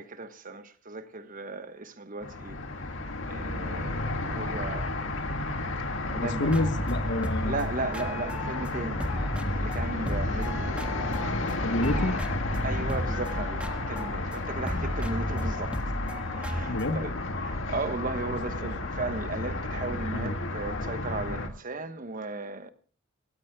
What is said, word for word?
كده، بس انا مش متذكر آه، اسمه دلوقتي. آه، هو ترانسفورمرز، لا آه، لا لا لا لا فيلم تاني اللي كان ميديكال. ترمينيتور. ايوه بالظبط كده كده حكيت ترمينيتور بالظبط. بجد؟ اه والله هو ده الفيلم فعلا، الآلات بتحاول إن هي ت- تسيطر على الإنسان و...